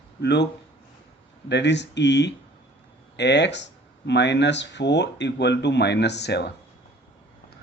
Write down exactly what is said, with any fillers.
look, that is E x minus four equal to minus seven.